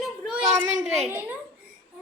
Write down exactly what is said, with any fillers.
comment rate